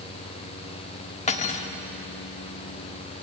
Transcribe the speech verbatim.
(no speech)